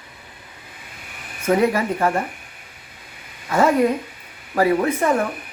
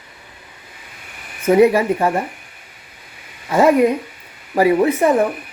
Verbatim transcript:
సోనియా గాంధీ కాదా? అలాగే మరి ఒరిస్సాలో